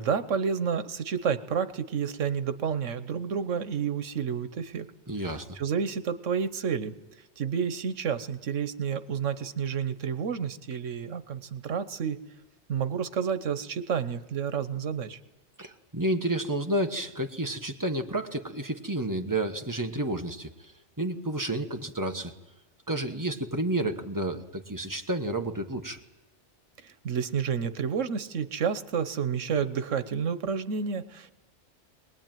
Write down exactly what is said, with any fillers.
Да, полезно сочетать практики, если они дополняют друг друга и усиливают эффект. Ясно. Все зависит от твоей цели. Тебе сейчас интереснее узнать о снижении тревожности или о концентрации? Могу рассказать о сочетаниях для разных задач. Мне интересно узнать, какие сочетания практик эффективны для снижения тревожности или повышения концентрации. Скажи, есть ли примеры, когда такие сочетания работают лучше? Для снижения тревожности часто совмещают дыхательные упражнения